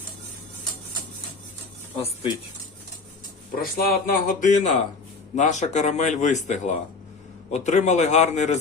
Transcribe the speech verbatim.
остить. Пройшла одна година, наша карамель вистигла. Отримали гарний результат.